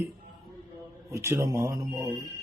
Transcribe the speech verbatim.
వచ్చిన మహానుభావుడు